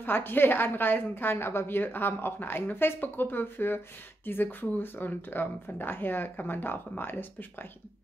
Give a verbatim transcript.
Fahrt hierher anreisen kann, aber wir haben auch eine eigene Facebook-Gruppe für diese Cruise und ähm, von daher kann man da auch immer alles besprechen.